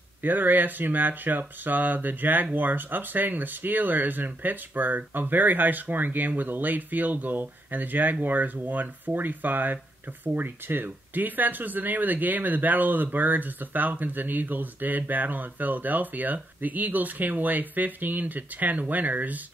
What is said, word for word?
The other A F C matchup saw the Jaguars upsetting the Steelers in Pittsburgh. A very high-scoring game with a late field goal, and the Jaguars won forty-five to forty-two. Defense was the name of the game in the Battle of the Birds, as the Falcons and Eagles did battle in Philadelphia. The Eagles came away fifteen to ten winners.